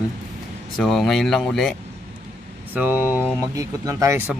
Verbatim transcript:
So ngayon lang uli. So mag-ikot lang tayo sa